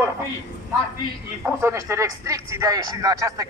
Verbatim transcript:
vor fi, ar fi impuse niște restricții de a ieși din această